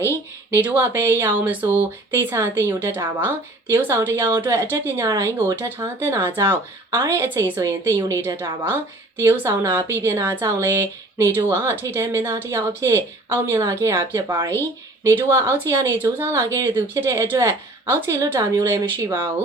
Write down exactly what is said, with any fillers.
နေတို့ကပဲရအောင်မဆိုတေချာတင်ယူတတ်တာပါတရုတ်ဆောင်တယောက်အတွက်အတတ်ပညာတိုင်းကိုထပ်ထားသင့်တာကြောင့်အားတဲ့အချိန်ဆိုရင်တင်ယူနေတတ်တာပါတရုတ်ဆောင်တာပြည်ပြင်တာကြောင့်လဲနေတို့ကထိတ်တန်းမင်းသားတယောက်အဖြစ်အောင်မြင်လာခဲ့တာဖြစ်ပါတယ်နေတို့ကအောက်ခြေကနေစူးစမ်းလာခဲ့တဲ့သူဖြစ်တဲ့အတွက်အောက်ခြေလွတ်တာမျိုးလည်းမရှိပါဘူး